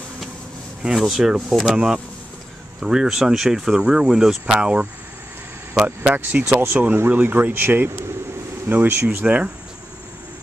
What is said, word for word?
handles here to pull them up. The rear sunshade for the rear windows power, but back seat's also in really great shape. No issues there.